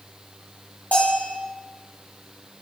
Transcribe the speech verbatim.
(no speech)